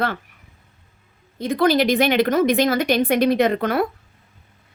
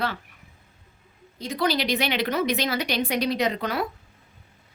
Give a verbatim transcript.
இதுக்கும் நீங்கள் டிசைன் எடுக்கணும். டிசைன் வந்து டென் சென்டிமீட்டர் இருக்கணும்.